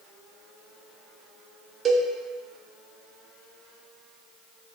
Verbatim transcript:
(no speech)